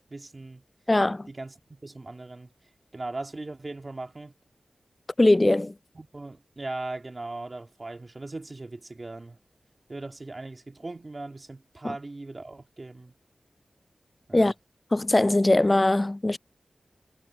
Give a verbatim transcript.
Wissen, ja. die ganzen Infos vom anderen. Genau, das will ich auf jeden Fall machen. Coole Idee. Und, ja, genau, darauf freue ich mich schon. Das wird sicher witzig werden. Da wird auch sicher einiges getrunken werden, ein bisschen Party wird auch geben. Ja, ja Hochzeiten sind ja immer eine